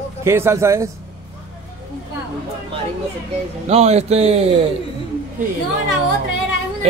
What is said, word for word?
¿Qué salsa es? No, este... No, la otra era una...